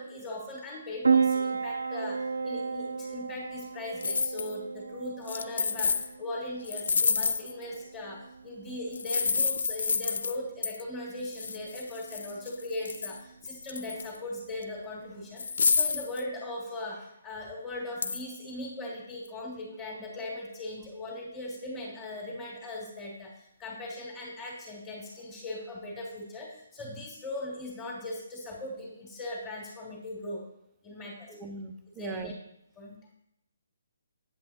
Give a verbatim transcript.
is often unpaid, its impact uh, in, its impact is priceless. So the truth honor va- volunteers who must invest uh, in the in their groups, uh, in their growth, recognition, their efforts, and also creates a system that supports their uh, contribution. So in the world of uh, uh, world of these inequality, conflict, and uh, climate change, volunteers remind uh, remind us that uh, compassion and action can still shape a better future. So this role is not just supportive; it's a transformative role, in my perspective. Mm, Is there yeah. any point?